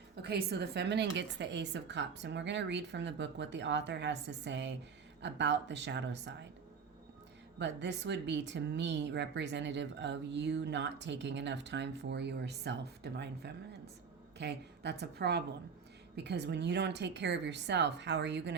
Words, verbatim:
Okay, so the feminine gets the Ace of Cups, and we're going to read from the book what the author has to say about the shadow side. But this would be, to me, representative of you not taking enough time for yourself, Divine Feminines. Okay, that's a problem. Because when you don't take care of yourself, how are you going to